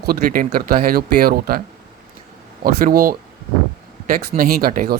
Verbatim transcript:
खुद रिटेन करता है जो पेयर होता है, और फिर वो टैक्स नहीं काटेगा